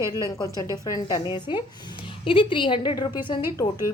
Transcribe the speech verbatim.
షేడ్లో ఇంకొంచెం డిఫరెంట్ అనేసి ఇది త్రీ హండ్రెడ్ రూపీస్ అండి టోటల్